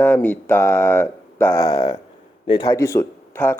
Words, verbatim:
หน้ามีตาแต่ในท้ายที่สุดถ้า